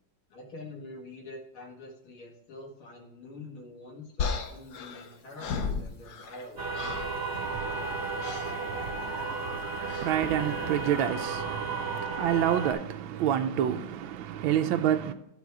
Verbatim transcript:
I can reread it endlessly and still find new nuances in the characters and their dialogue. Pride and Prejudice. I love that one too. Elizabeth